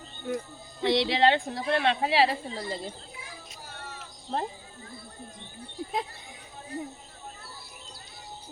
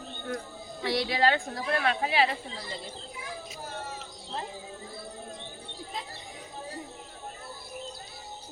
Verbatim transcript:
এই বেলা আরো সুন্দর করে মাখালে আরো সুন্দর লাগে। বল